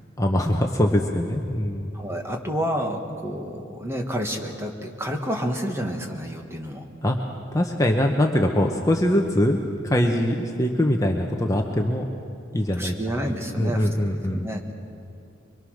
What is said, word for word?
あ、まあまあ、そうですよね。うん。はい。あとは、こう、ね、彼氏がいたって軽くは話せるじゃないですか、内容っていうのも。あ、確かに、なんなんていうか、こう、少しずつ開示していくみたいなことがあってもいいじゃ不思議じゃないないですかね。ですよね、普通うんうんうん。ね。